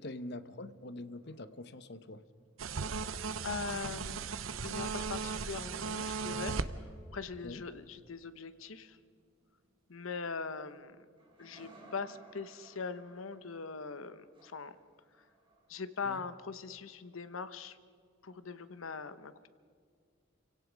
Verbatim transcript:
Tu as une approche pour développer ta confiance en toi? Euh, Après, j'ai des, jeux- j'ai des objectifs, mais euh, j'ai pas spécialement de. euh, Enfin, j'ai pas Ouais. un processus, une démarche pour développer ma, ma compétence.